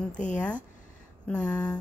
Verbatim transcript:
nanti ya. Nah